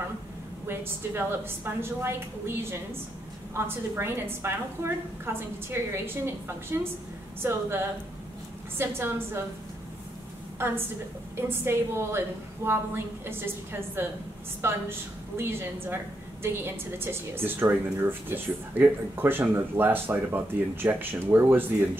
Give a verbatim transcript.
which develop sponge-like lesions onto the brain and spinal cord, causing deterioration in functions. So the symptoms of unstable and wobbling is just because the sponge lesions are digging into the tissues. Destroying the nerve yes. tissue. I get a question on the last slide about the injection. Where was the injection?